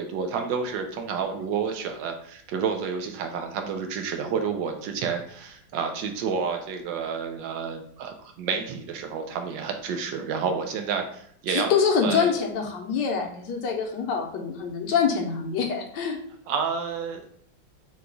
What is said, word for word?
多，他们都是通常如果我选了，比如说我做游戏开发，他们都是支持的，或者我之前啊去做这个呃呃媒体的时候，他们也很支持。然后我现在也要都是很赚钱的行业，你是在一个很好很很能赚钱的行业。啊。